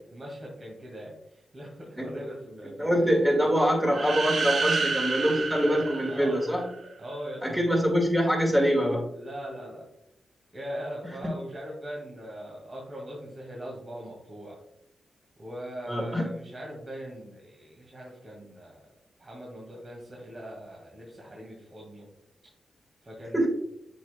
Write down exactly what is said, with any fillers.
المشهد كان كده يعني. لو لو نقدر في انت في قلت ان ابو اكرم ابو اكرم حسني كان بيقول لهم خلوا بالكم من الفيلا، اه صح؟ اه يا اكيد اسطى. ما سابوش فيها حاجه سليمه بقى. لا لا لا. يا ف- ومش عارف بقى ان اكرم ده مسيحي لا صباعه مقطوع. آه. ومش عارف باين. مش عارف كان محمد ممدوح باين صحي لقى لبس حريمي في حضنه. فكان